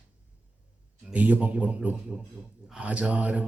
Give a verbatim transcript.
നിയമം കൊണ്ടും ആചാരം